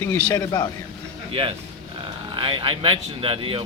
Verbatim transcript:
Thing you said about him. Yes, uh, I, I mentioned that you know,